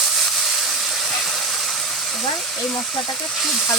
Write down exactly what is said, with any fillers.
এবার এই মশলাটাকে খুব ভালো